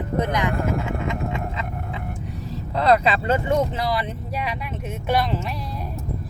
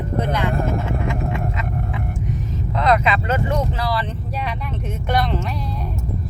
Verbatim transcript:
คุณน่ะพ่อขับรถลูกนอนย่านั่งถือกล้องแม่